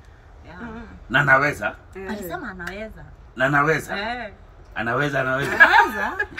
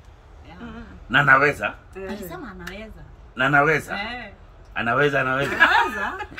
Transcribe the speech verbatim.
Yeah. Na naweza? Alisema anaweza. Na naweza? Eh. Anaweza anaweza. Anaweza.